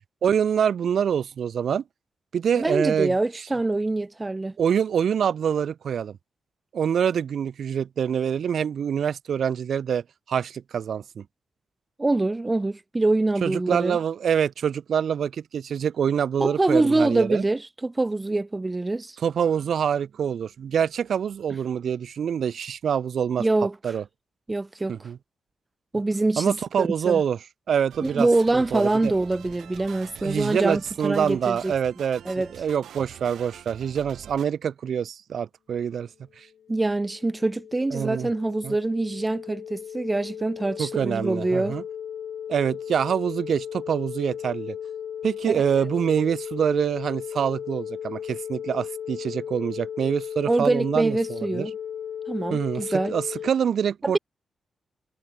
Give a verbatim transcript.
Oyunlar bunlar olsun o zaman. Bir de Bence de e, ya üç tane oyun yeterli. oyun oyun ablaları koyalım. Onlara da günlük ücretlerini verelim. Hem bu üniversite öğrencileri de harçlık kazansın. Olur olur. Bir oyun ablaları. Çocuklarla evet çocuklarla vakit geçirecek oyun Top ablaları koyalım havuzu her yere. olabilir. Top havuzu yapabiliriz. Top havuzu harika olur. Gerçek havuz olur mu diye düşündüm de şişme havuz olmaz, Yok. patlar o. Yok Hı yok. hı. O bizim için Ama top havuzu sıkıntı. olur. Evet, o biraz Boğulan sıkıntı falan da olabilir. olabilir bilemezsin. O zaman Hijyen can kurtaran açısından da evet getireceksin. evet. Evet. E, Yok, boş ver boş ver. Hijyen açısı Amerika kuruyoruz artık oraya gidersen. Yani şimdi çocuk deyince Hmm. zaten havuzların hijyen kalitesi gerçekten Çok tartışılabilir önemli. Hı oluyor. hı. Evet ya, havuzu geç, top havuzu yeterli. Peki Evet. e, bu meyve suları hani sağlıklı olacak ama kesinlikle asitli içecek olmayacak. Meyve suları falan, Organik onlar meyve nasıl suyu. olabilir? Tamam, Hı, sık, güzel. sıkalım direkt.